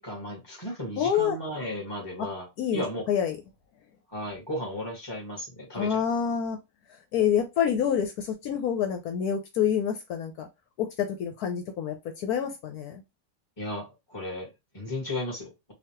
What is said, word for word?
か、ま、少なくともにじかんまえまであ、は、いいです、いやも早い。う、はい、ご飯終わらしちゃいますね。食べちゃいます。ああ、え、やっぱりどうですか？そっちの方がなんか寝起きと言いますか、なんか、起きた時の感じとかもやっぱり違いますかね？いや、これ、全然違いますよ。